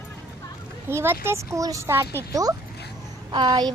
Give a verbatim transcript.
ಇವತ್ತೇ school start ಇತ್ತು.